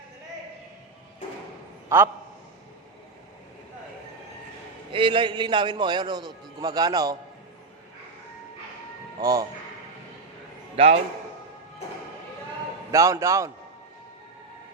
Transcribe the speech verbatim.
Up. Eh, linawin mo. Ayan, gumagana, oh. Oh. Down. Down, down.